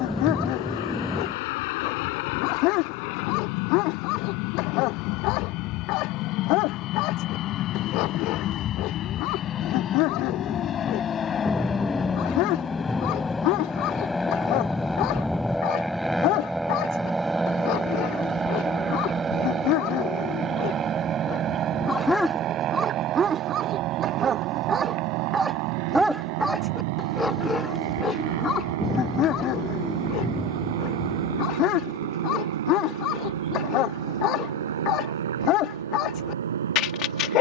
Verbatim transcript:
Huh?